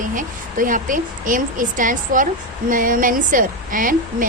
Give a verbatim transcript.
हैं। तो यहाँ पे एम स्टैंड्स फॉर मेंसर एंड